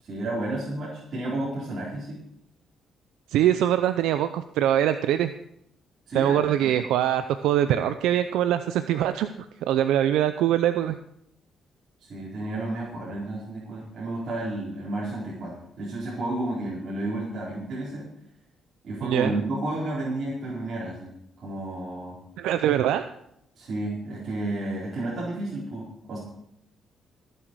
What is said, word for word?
Sí, era bueno ese Smash. Tenía pocos personajes, sí. Sí, eso es verdad, tenía pocos, pero era entrete. Sí, También me era acuerdo que entretenido. jugaba estos juegos de terror que había como en la sesenta y cuatro, o que a mí me dan cubo en la época. Sí, tenía los medios juegos en Nintendo sesenta y cuatro. A mí me gustaba el, el Mario sesenta y cuatro. De hecho, ese juego como que me lo di vuelta veinte veces. Y fue como el ¿Ya? único juego que aprendí a speedrunear así. Como... ¿De verdad? Sí, es que, es que no es tan difícil, pues.